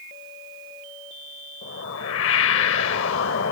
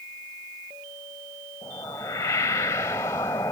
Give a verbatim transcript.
(no speech)